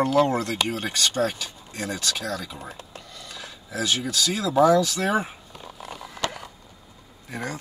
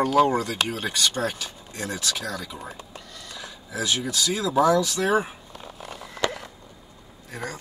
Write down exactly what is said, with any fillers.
lower than you would expect in its category. As you can see, the miles there, you know,